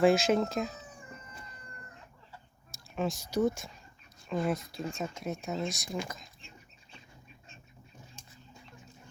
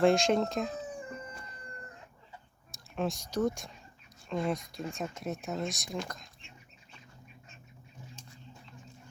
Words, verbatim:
Вишеньки. Ось тут. І ось тут закрита вишенька.